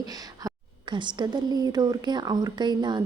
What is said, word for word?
ಕಷ್ಟದಲ್ಲಿ ಇರೋರಿಗೆ ಅವ್ರ ಕೈಲಾದ